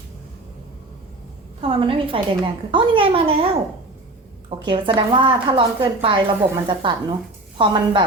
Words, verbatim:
ทำไมมันไม่มีไฟแดงๆคืออ๋อนี่ไงมาแล้วโอเคแสดงว่าถ้าร้อนเกินไประบบมันจะตัดเนาะพอมันแบบ